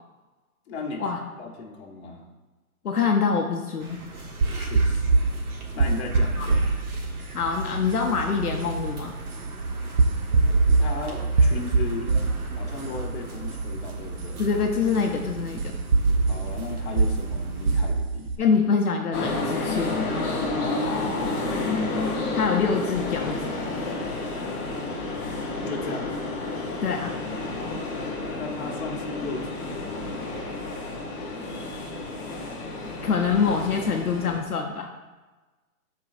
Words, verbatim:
那你看到天空吗？我看得到，我不是猪。那你再讲一个。好，你知道玛丽莲梦露吗？她裙子好像都会被风吹到，对不对？对对对，就是那个，就是那个。好，那她有什么厉害的地方？跟你分享一个冷知识，她有六只脚趾。就这样。对啊。那她算是六只？可能某些程度上算吧。